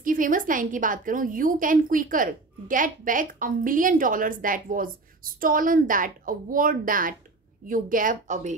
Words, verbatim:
की famous line की बात करूं, you can quicker get back a million dollars that was stolen that a word that you gave away.